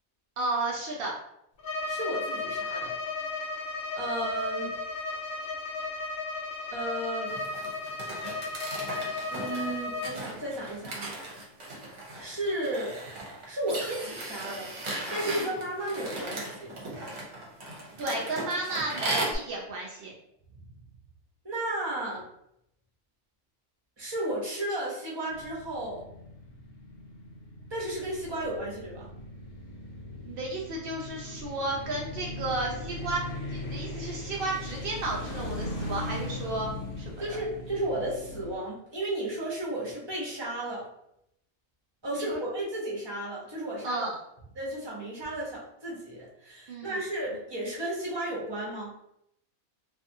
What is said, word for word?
呃，是的。是我自己杀的。嗯。呃。嗯，我想再想一想啊，是是我自己杀的，但是跟妈妈有关系。对，跟妈妈没有一点关系。那是我吃了西瓜之后，但是是跟西瓜有关系，对吧？你的意思就是说，跟这个西瓜，你的意思是西瓜直接导致了我的死亡，还是说什么的？就是就是我的死亡，因为你说是我是被杀了，哦，是我被自己杀了，就是我杀了，嗯那是小明杀了小自己，那嗯。是也是跟西瓜有关吗？